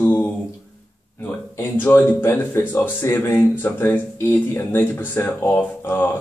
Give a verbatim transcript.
to you know enjoy the benefits of saving sometimes eighty and ninety percent of uh,